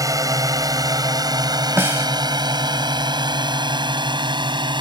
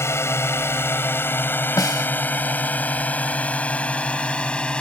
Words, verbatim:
(no speech)